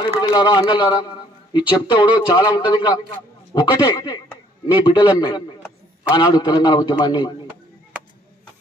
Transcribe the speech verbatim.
బిడ్డలారా అన్నలారా ఈ చెప్తా కూడా చాలా ఉంటది ఇంకా ఒకటే మీ బిడ్డలమ్మే ఆనాడు తెలంగాణ ఉద్యమాన్ని